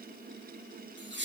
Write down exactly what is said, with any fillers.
(no speech)